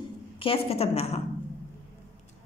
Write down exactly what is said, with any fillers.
كيف كتبناها؟